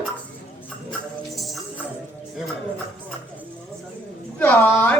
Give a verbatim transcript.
Yeah.